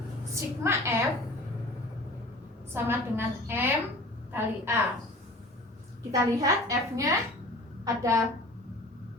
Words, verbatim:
sigma F sama dengan M kali A. Kita lihat F-nya ada